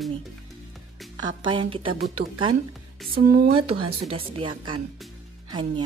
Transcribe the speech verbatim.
ini. Apa yang kita butuhkan, semua Tuhan sudah sediakan. Hanya